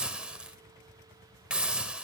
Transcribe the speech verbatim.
(no speech)